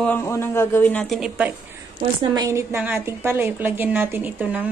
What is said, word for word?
So, ang unang gagawin natin, ipa once na mainit na ang ating palayok, lagyan natin ito ng